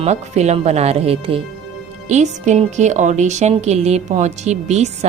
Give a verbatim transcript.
नामक फिल्म बना रहे थे। इस फिल्म के ऑडिशन के लिए पहुंची बीस